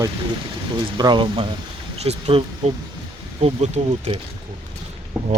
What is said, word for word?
Колись брали в мене щось по, по, по битову техніку.